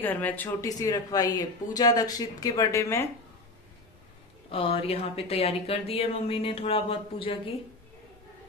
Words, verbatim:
घर में छोटी सी रखवाई है पूजा दक्षित के बर्थडे में, और यहाँ पे तैयारी कर दी है मम्मी ने थोड़ा बहुत पूजा की।